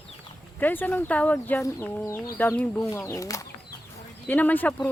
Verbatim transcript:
Guys, anong tawag dyan? Oh, daming bunga oh. Di naman siya prutas.